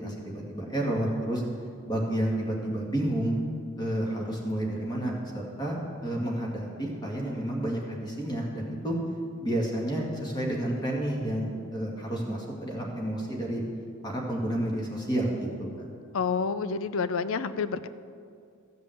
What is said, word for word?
Kasih tiba-tiba error, terus bug yang tiba-tiba bingung, eee, harus mulai dari mana, serta, eee, menghadapi klien yang memang banyak revisinya dan itu biasanya sesuai dengan tren nih yang, eee, harus masuk ke dalam emosi dari para pengguna media sosial gitu kan. Oh, jadi dua-duanya hampir berke